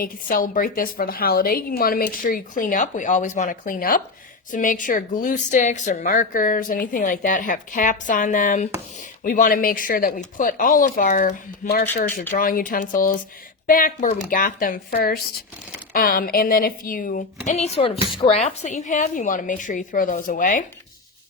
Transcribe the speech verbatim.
You can celebrate this for the holiday. You want to make sure you clean up. We always want to clean up. So make sure glue sticks or markers, anything like that, have caps on them. We want to make sure that we put all of our markers or drawing utensils back where we got them first. Um, and then if you, any sort of scraps that you have, you want to make sure you throw those away.